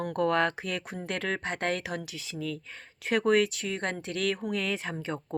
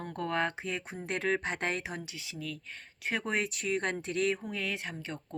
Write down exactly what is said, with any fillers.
왕거와 그의 군대를 바다에 던지시니 최고의 지휘관들이 홍해에 잠겼고